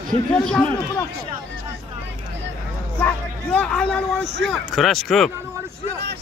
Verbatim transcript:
Kurash ko'p.